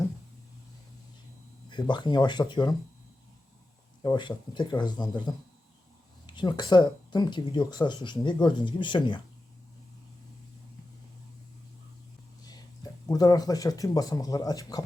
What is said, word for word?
E, bakın yavaşlatıyorum. Yavaşlattım. Tekrar hızlandırdım. Şimdi kısalttım ki video kısa sürsün diye. Gördüğünüz gibi sönüyor. Buradan arkadaşlar tüm basamakları açıp kapatıyorum.